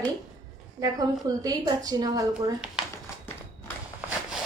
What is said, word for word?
দেখো আমি খুলতেই পারছি না ভালো করে।